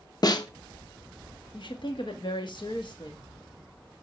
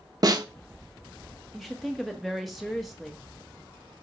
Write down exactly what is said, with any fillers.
You should think of it very seriously.